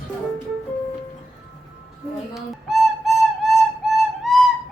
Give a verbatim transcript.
어, 이건